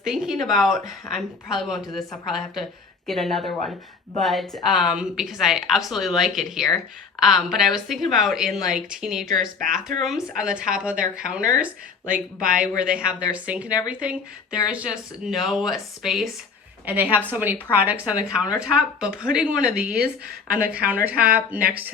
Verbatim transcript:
thinking about, I probably won't do this, I'll probably have to get another one, but um, because I absolutely like it here. Um, but I was thinking about in like teenagers' bathrooms on the top of their counters, like by where they have their sink and everything, there is just no space and they have so many products on the countertop, but putting one of these on the countertop next to